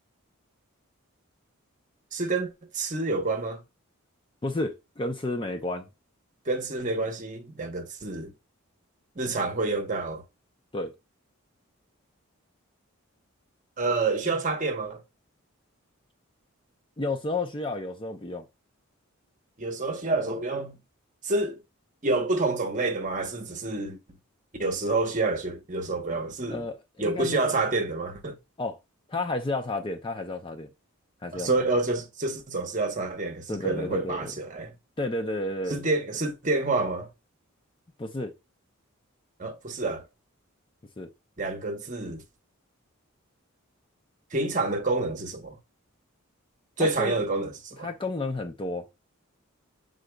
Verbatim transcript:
是跟吃有关吗？不是跟吃没关。跟吃没关系，两个字，日常会用到。对。呃，需要插电吗？有时候需要，有时候不用。有时候需要，有时候不用。是有不同种类的吗？还是只是有时候需要，有时有时候不用？是呃，有不需要应该是插电的吗？哦，它还是要插电，它还是要插电，还是要插电。所以哦，就是就是总是要插电，可是可对对对能会拔对对对起来。对对对对对，是电是电话吗？不是啊，不是啊，不是。两个字。平常的功能是什么？最常它功用的功能是什么？它功能很多。